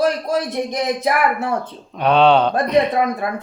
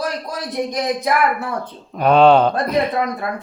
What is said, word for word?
કોઈ કોઈ જગ્યાએ ચાર ન થયું. હા બધે ત્રણ ત્રણ